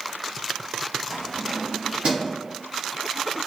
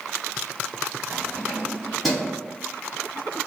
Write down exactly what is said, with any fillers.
(no speech)